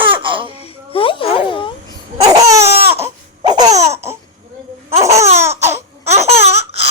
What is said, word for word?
Hayır.